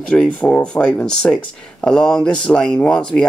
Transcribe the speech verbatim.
three, four, five and six along this line. Once we